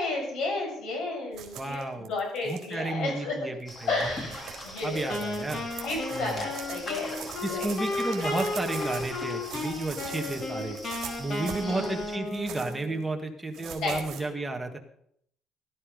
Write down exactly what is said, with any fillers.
Yes, yes, yes. You wow! got it. बहुत प्यारी movie Yes. थी ये भी सही में। अब याद आया। Yes. It's Agartha. Yes, इस मूवी के तो right. बहुत सारे गाने थे एक्चुअली जो अच्छे थे सारे। मूवी भी बहुत अच्छी थी, गाने भी बहुत अच्छे थे और बड़ा That मज़ा भी आ रहा था।